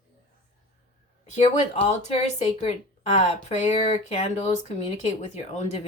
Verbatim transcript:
Here with altar, sacred uh, prayer, candles, communicate with your own divinity.